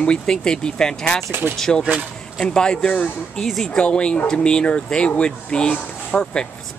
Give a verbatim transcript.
We think they'd be fantastic with children, and by their easygoing demeanor, they would be perfect